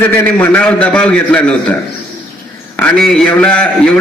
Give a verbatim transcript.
त्यांनी मनावर दबाव घेतला नव्हता आणि एवढा